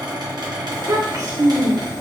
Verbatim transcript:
Taxi.